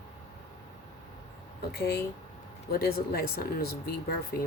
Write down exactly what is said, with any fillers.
Okay? What does it look like something is rebirthing?